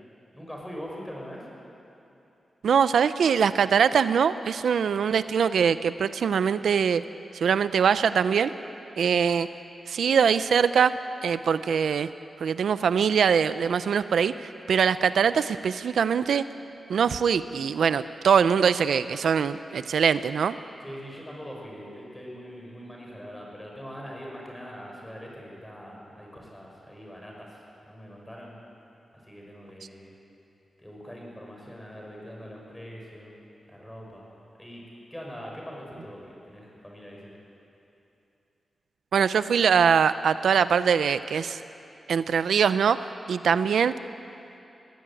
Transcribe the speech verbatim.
¿Nunca fui? ¿Vos fuiste alguna vez? No, ¿sabés que las cataratas no? Es un, un destino que, que próximamente seguramente vaya también. Eh, sí he ido ahí cerca eh, porque, porque tengo familia de, de más o menos por ahí, pero a las cataratas específicamente no fui. Y bueno, todo el mundo dice que, que son excelentes, ¿no? Sí, sí, yo tampoco fui, estoy muy, muy manija la verdad, pero tengo ganas de ir más que nada a Ciudad del Este, que está, hay cosas ahí baratas, no me contaron, así que tengo que, que buscar información a ver de qué onda los precios, la ropa. ¿Y qué onda? ¿A qué parte fuiste vos que tenés familia ahí cerca? Bueno, yo fui a, a toda la parte que, que es Entre Ríos, ¿no? Y también